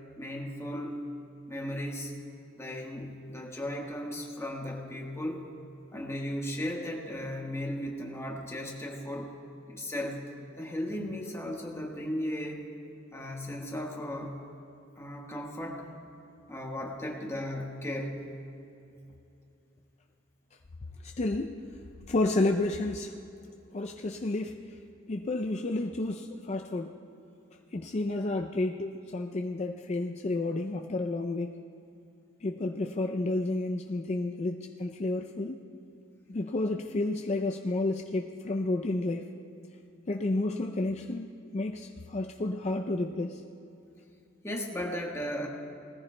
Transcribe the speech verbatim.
meaningful memories. The, the joy comes from the people, and you share that uh, meal with not just a food itself. The healthy meals also the bring a, uh sense of uh, uh, comfort, uh, worth that the care. Still, for celebrations or stress relief, people usually choose fast food. It's seen as a treat, something that feels rewarding after a long week. People prefer indulging in something rich and flavorful because it feels like a small escape from routine life. That emotional connection makes fast food hard to replace. Yes, but that uh,